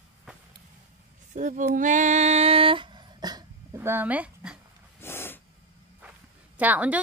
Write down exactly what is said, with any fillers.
수붕아. 그 다음에 자, 원정이